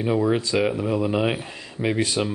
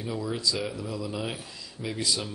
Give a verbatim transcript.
You know where it's at in the middle of the night. Maybe some